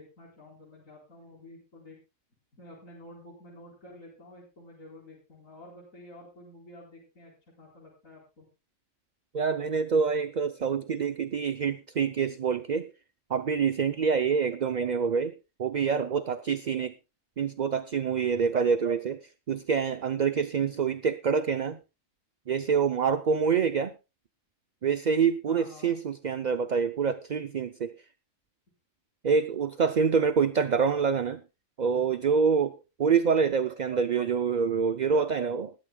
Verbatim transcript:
देखना चाहूँ तो मैं चाहता हूँ अभी इसको देख, मैं अपने नोटबुक में नोट कर लेता हूँ, इसको मैं जरूर देखूंगा। और बताइए, और कोई मूवी आप देखते हैं अच्छा खासा लगता है आपको? यार मैंने तो एक साउथ की देखी थी, हिट थ्री केस बोल के। अभी रिसेंटली आई है, एक दो महीने हो गए। वो भी यार बहुत अच्छी सीन है, मीन्स बहुत अच्छी मूवी है देखा जाए तो। वैसे उसके अंदर के सीन्स तो इतने कड़क है ना, जैसे वो मार्को मूवी है क्या, वैसे ही पूरे हाँ सीन्स उसके अंदर बताइए, पूरा थ्रिल सीन से। एक उसका सीन तो मेरे को इतना डरावना लगा ना, वो जो पुलिस वाला रहता है उसके अंदर भी, वो जो हीरो होता है ना, वो